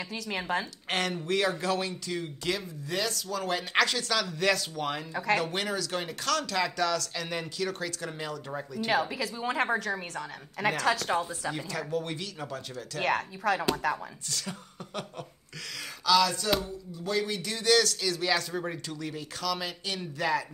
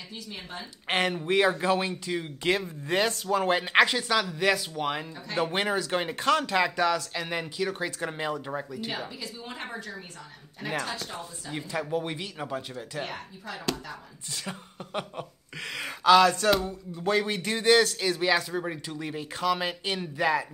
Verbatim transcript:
Anthony's Man Bun. And we are going to give this one away. And actually, it's not this one. Okay. The winner is going to contact us, and then Keto Crate's going to mail it directly to no, them. No, because we won't have our germies on him. And I've no. touched all the stuff You've in here. Well, we've eaten a bunch of it, too. Yeah, you probably don't want that one. So, uh, so the way we do this is we ask everybody to leave a comment in that